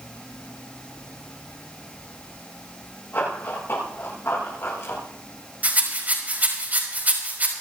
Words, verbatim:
(no speech)